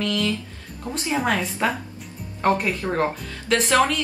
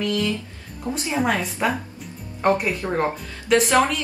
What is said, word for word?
Mi, ¿cómo se llama esta? Ok, here we go. The Sony